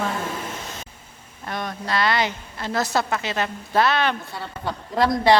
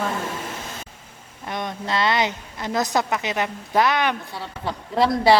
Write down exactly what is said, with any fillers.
Ano? Oh, Nay, ano sa pakiramdam? Masarap sa pakiramdam.